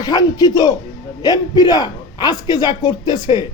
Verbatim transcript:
আকাঙ্ক্ষিত এমপিরা আজকে যা করতেছে